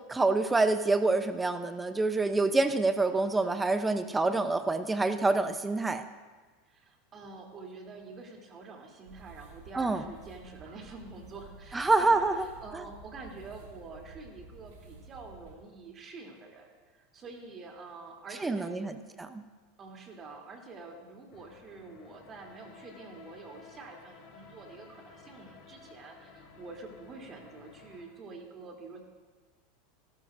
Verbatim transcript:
考虑出来的结果是什么样的呢？就是有坚持那份工作吗？还是说你调整了环境，还是调整了心态？呃，我觉得一个是调整了心态，然后第二个是嗯。坚持了那份工作。呃，我感觉我是一个比较容易适应的人，所以呃，而且适应能力很强。嗯，是的，而且如果是我在没有确定我有下一份工作的一个可能性之前，我是不会选择去做一个，比如